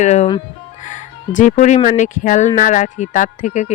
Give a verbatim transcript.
যে পরিমাণে খেয়াল না রাখি তার থেকে